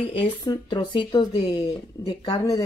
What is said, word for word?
es trocitos de, de carne de